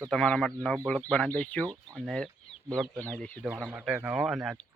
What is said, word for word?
તો તમારા માટે નવો બ્લોગ બનાવી દઈશું અને બ્લોગ બનાવી દઈશું તમારા માટે નવો. અને